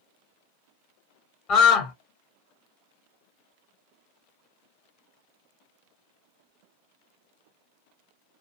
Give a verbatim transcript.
Ah!